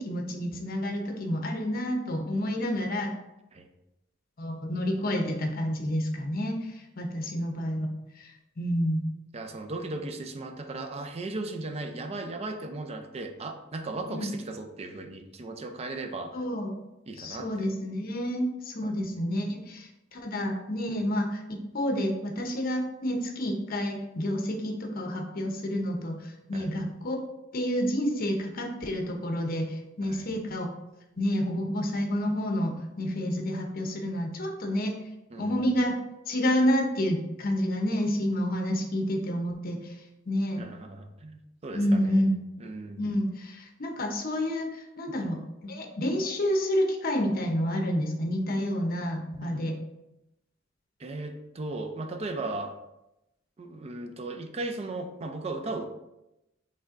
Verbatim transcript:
気持ちにつながる時もあるなと思いながら乗り越えてた感じですかね、私の場合は。うん、じゃあそのドキドキしてしまったからあ平常心じゃないやばいやばいって思うんじゃなくてあなんかワクワクしてきたぞっていうふうに気持ちを変えれればいいかなって。そうですね、そうですね。ただね、まあ、一方で私がね、月いっかい業績とかを発表するのと、ね、はい、学校っていう人生かかってるところで、ね、はい、成果を、ね、ほぼほぼ最後の方の、ね、フェーズで発表するのはちょっとね、重みが違うなっていう感じがね、今お話聞いてて思ってね。そうですかね。うん、うん、なんかそういう、なんだろう、れ練習する機会みたいのはあるんですか、似たような場で。えーっと、まあ、例えば、ううんと、一回その、まあ、僕は歌を